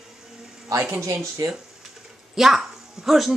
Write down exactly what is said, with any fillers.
I can change too? Yeah. Potion